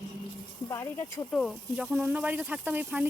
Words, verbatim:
বাড়িটা ছোট, যখন অন্য বাড়িতে থাকতাম এই ফার্নিচার